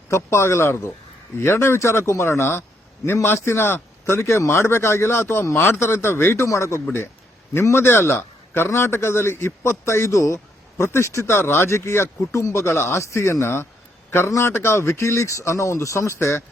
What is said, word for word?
ತಪ್ಪಾಗಲಾರದು. ಎರಡನೇ ವಿಚಾರಕ್ಕೂ ಬರೋಣ. ನಿಮ್ಮ ಆಸ್ತಿನ ತನಿಖೆ ಮಾಡಬೇಕಾಗಿಲ್ಲ ಅಥವಾ ಮಾಡ್ತಾರೆ ಅಂತ ವೆಯ್ಟು ಮಾಡಕ್ ಹೋಗ್ಬಿಡಿ. ನಿಮ್ಮದೇ ಅಲ್ಲ, ಕರ್ನಾಟಕದಲ್ಲಿ ಇಪ್ಪತ್ತೈದು ಪ್ರತಿಷ್ಠಿತ ರಾಜಕೀಯ ಕುಟುಂಬಗಳ ಆಸ್ತಿಯನ್ನ ಕರ್ನಾಟಕ ವಿಕಿಲೀಕ್ಸ್ ಅನ್ನೋ ಒಂದು ಸಂಸ್ಥೆ